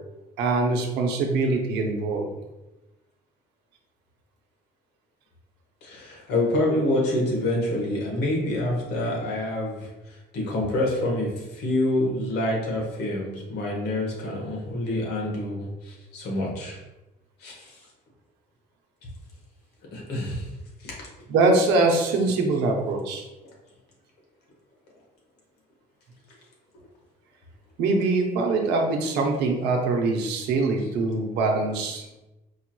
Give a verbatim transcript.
and responsibility involved. I will probably watch it eventually, and maybe after I have decompressed from a few lighter films. My nerves can only handle so much. That's a sensible approach. Maybe follow it up with something utterly silly to balance